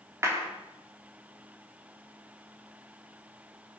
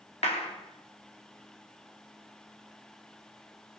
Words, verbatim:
(no speech)